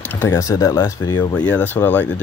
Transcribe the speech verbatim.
I think I said that last video, but yeah, that's what I like to do.